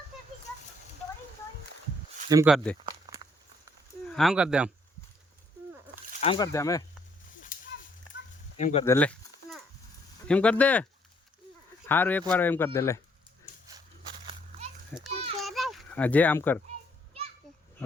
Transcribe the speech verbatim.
M कर दे आम कर दे आम आम कर दे हमें एम कर दे ले एम कर दे हारू एक बार एम कर दे ले जे आम कर